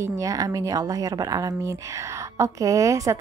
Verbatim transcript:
Amin ya Allah ya rabbal alamin. Oke, setelah